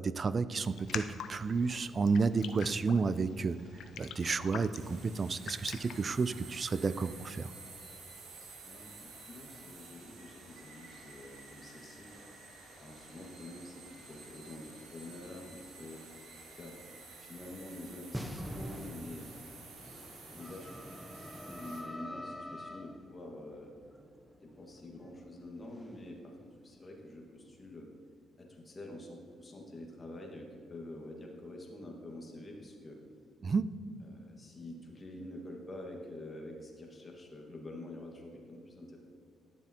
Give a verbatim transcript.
des travaux qui sont peut-être plus en adéquation avec euh, tes choix et tes compétences. Est-ce que c'est quelque chose que tu serais d'accord pour faire? En cent pour cent télétravail qui peuvent, on va dire, correspondre un peu à mon C V, parce que mmh. euh, si toutes les lignes ne collent pas avec, euh, avec ce qu'ils recherchent, globalement, il y aura toujours quelqu'un de plus intéressant.